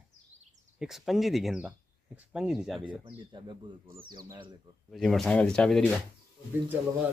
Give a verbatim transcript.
एक सौ पंजी दी गिनदा एक सौ पंजी दी चाबी दे पंजी चाबी बोलो बोलो सी ओ मेर देखो जी मोटरसाइकिल दी चाबी तेरी भाई बिल चलवा